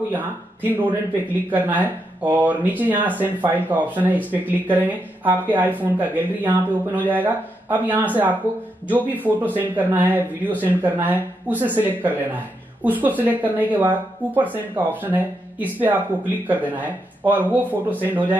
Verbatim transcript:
तो यहाँ thin rodent पे क्लिक करना है और नीचे यहाँ सेंड फाइल का ऑप्शन है, इस पे क्लिक करेंगे, आपके आईफोन का गैलरी यहाँ पे ओपन हो जाएगा। अब यहाँ से आपको जो भी फोटो सेंड करना है, वीडियो सेंड करना है, उसे सिलेक्ट कर लेना है। उसको सिलेक्ट करने के बाद ऊपर सेंड का ऑप्शन है, इस पे आपको क्लिक कर देना है और वो फोटो सेंड हो जाए।